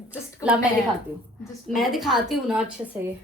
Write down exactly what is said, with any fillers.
Just ला मैं दिखाती हूँ मैं दिखाती हूँ ना अच्छे से।